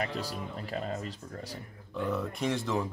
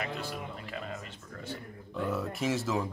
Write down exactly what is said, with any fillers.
practice and, and kind of how he's progressing. Uh, Keenan's doing